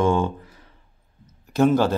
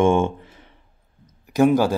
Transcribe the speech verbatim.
경과된